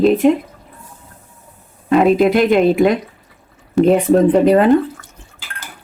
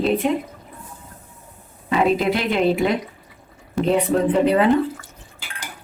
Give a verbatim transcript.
ગઈ છે આ રીતે થઈ જાય એટલે ગેસ બંધ કરી દેવાનો।